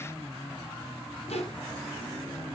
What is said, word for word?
(no speech)